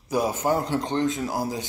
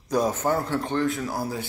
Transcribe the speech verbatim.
The final conclusion on this